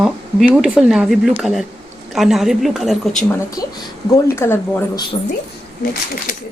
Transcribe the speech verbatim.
Beautiful navy blue colour, ఆ navy blue కలర్కి వచ్చి మనకి గోల్డ్ కలర్ బార్డర్ వస్తుంది. నెక్స్ట్ వచ్చేసి